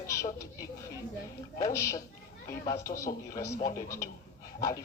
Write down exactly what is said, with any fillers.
mentioned it, the motion, they must also be responded to. And if